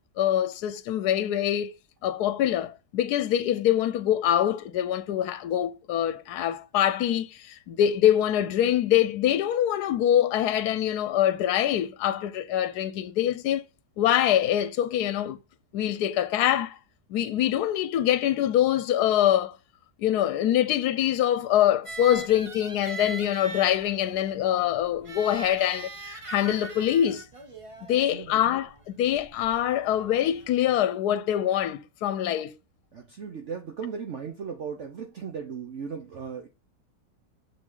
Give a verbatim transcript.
uh, system very very uh, popular, because they, if they want to go out, they want to ha- go uh, have party, they, they want to drink, they they don't want to go ahead and you know uh, drive after uh, drinking. They'll say, why, it's okay, you know we'll take a cab. We we don't need to get into those uh, you know nitty gritties of uh, first drinking and then you know driving and then uh, uh, go ahead and handle the police. they are Absolutely. they are uh, very clear what they want from life. Absolutely. They have become very mindful about everything they do. You know, uh,